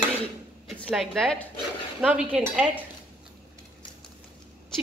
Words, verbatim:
It's like that. Now we can add